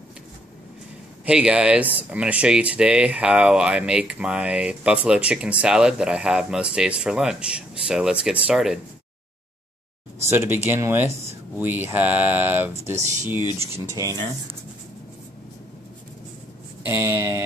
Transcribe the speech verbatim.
Hey guys, I'm going to show you today how I make my buffalo chicken salad that I have most days for lunch. So let's get started. So to begin with, we have this huge container, and